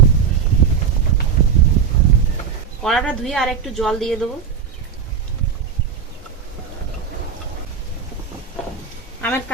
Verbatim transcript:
কড়াটা ধুয়ে আর একটু জল দিয়ে দেবো। আমার